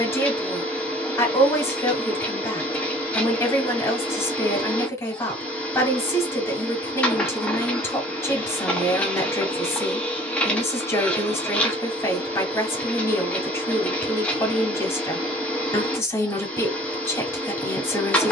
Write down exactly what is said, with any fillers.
Oh dear boy, I always felt you'd come back, and when everyone else despaired, I never gave up, but insisted that you were clinging to the main top jib somewhere on that dreadful sea. And Missus Joe illustrated her faith by grasping Emile with a truly Tilly-Coddian gesture. After saying not a bit, checked that answer as